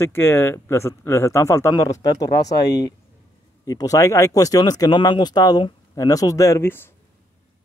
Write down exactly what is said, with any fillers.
Así que les, les están faltando respeto, raza, y, y pues hay, hay cuestiones que no me han gustado en esos derbis.